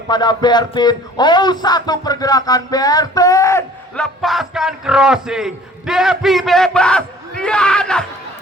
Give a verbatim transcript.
pada Bertin. Oh, satu pergerakan Bertin, lepaskan crossing, Devi bebas, dia anak